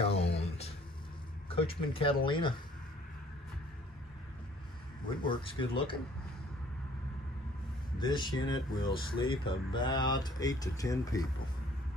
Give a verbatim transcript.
Coachman Catalina. Woodwork's good looking. This unit will sleep about eight to ten people.